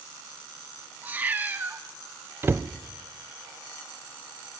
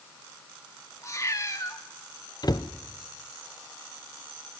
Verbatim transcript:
(no speech)